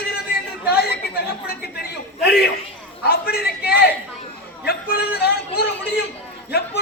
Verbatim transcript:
என்று தாய்க்கு தகப்பனுக்கு தெரியும் தெரியும் அப்படி இருக்கே எப்பொழுது நான் கூற முடியும்?